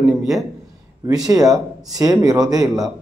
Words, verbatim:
ನಿಮಗೆ ವಿಷಯ ಸೇಮ್ ಇರೋದೇ ಇಲ್ಲ.